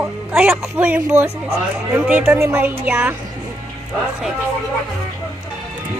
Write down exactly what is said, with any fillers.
Kaya ko po yung boses ng tito ni Maria. Okay.